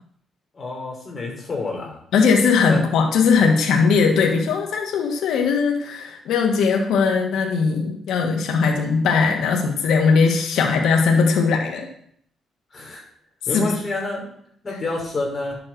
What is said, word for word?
哦，是没错啦。而且是很但狂，就是很强烈的对比，说三十五岁就是没有结婚，那你要有小孩怎么办？然后什么之类，我们连小孩都要生不出来了，是不是？没关系啊，那那不要生呢、